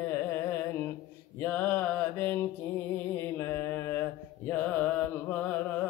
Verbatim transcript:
Ya ben kime yalvarayım?